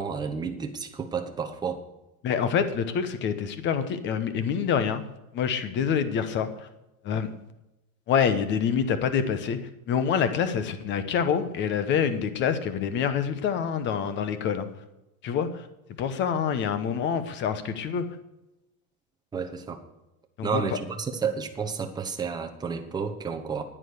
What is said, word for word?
À la limite des psychopathes parfois. Mais en fait, le truc, c'est qu'elle était super gentille. Et, et mine de rien, moi, je suis désolé de dire ça. euh, ouais, il y a des limites à pas dépasser. Mais au moins, la classe, elle se tenait à carreau. Et elle avait une des classes qui avait les meilleurs résultats, hein, dans, dans l'école, hein. Tu vois? C'est pour ça, hein, il y a un moment, il faut savoir ce que tu veux. Ouais, c'est ça. Donc Non, bon, mais tu vois, ça, ça- je pense que ça passait à ton époque encore